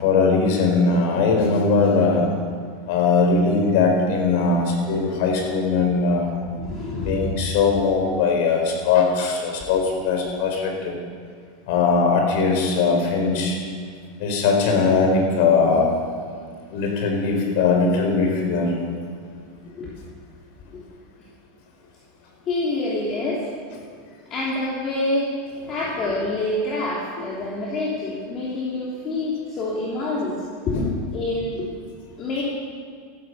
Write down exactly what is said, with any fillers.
for a reason. Uh, I remember uh, uh, reading that in uh, school, high school, and uh, being so moved by uh, Scott's, Scott's pers- perspective. Uh, Attius uh, Finch is such an ironic, uh, literally, uh, literary figure. He really is, and the way Hacker craft the narrative, making you feel so immersed in make